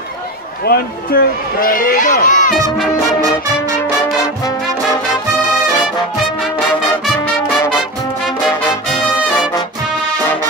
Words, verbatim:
One, two, ready, go!